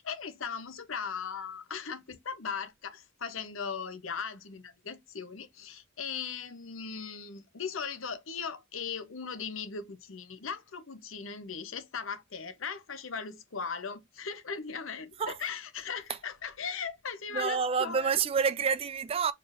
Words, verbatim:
E noi stavamo sopra a questa barca facendo i viaggi, le navigazioni e um, di solito io e uno dei miei due cugini, l'altro cugino invece stava a terra e faceva lo squalo praticamente. Faceva no lo vabbè, squalo. Ma ci vuole creatività.